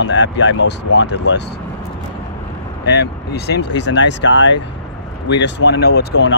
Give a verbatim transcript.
on the F B I most wanted list. And he seems, he's a nice guy. We just want to know what's going on.